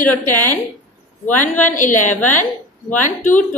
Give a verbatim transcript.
zero ten, one one eleven, one two twelve.